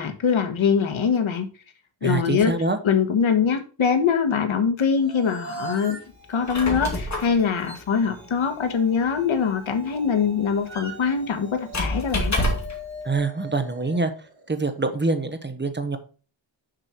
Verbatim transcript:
bạn cứ làm riêng lẻ nha bạn. À, Rồi chị á, sao nữa? mình cũng nên nhắc đến á, và động viên khi mà họ có đóng góp hay là phối hợp tốt ở trong nhóm để mà họ cảm thấy mình là một phần quan trọng của tập thể đó bạn. À, hoàn toàn đồng ý nha. Cái việc động viên những cái thành viên trong nhóm